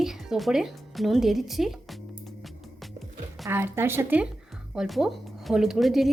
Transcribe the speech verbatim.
ওপরে নুন দিয়ে দিচ্ছি আর তার সাথে অল্প হলুদ গুঁড়ো দিয়ে